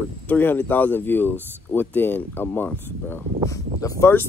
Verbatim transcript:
three hundred thousand views within a month, bro. The first